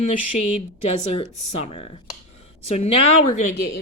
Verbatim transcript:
in the shade Desert Summer. So now we're going to get